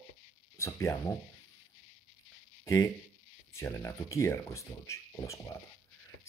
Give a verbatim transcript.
Sappiamo che si è allenato Kier quest'oggi con la squadra.